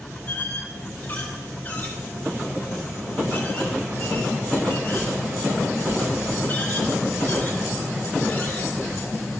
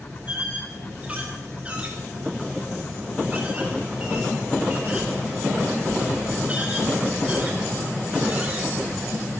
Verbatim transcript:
(no speech)